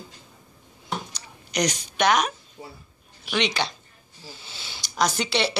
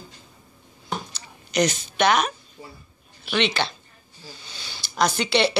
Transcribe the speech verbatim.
Está rica. Así que